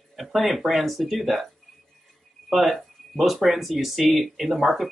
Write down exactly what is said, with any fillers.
and plenty of brands that do that. But most brands that you see in the market